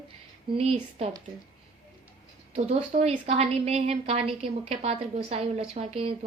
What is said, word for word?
निस्तब्ध। तो दोस्तों, इस कहानी में हम कहानी के मुख्य पात्र गोसाई और लक्ष्मण के